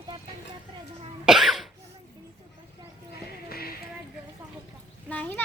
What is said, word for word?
पंतप्रधान मुख्यमंत्री सुपरस्टार किंवा हिरोईनचा वाढदिवस आहे का? नाही ना.